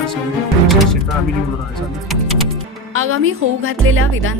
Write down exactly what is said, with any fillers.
आगामी होऊ घातलेल्या विधान